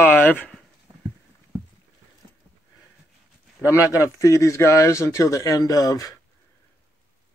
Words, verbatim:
Five. But I'm not going to feed these guys until the end of